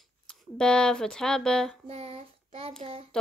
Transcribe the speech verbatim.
ب فتحة ب ب فتحة ب